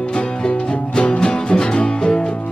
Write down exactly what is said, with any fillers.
(no speech)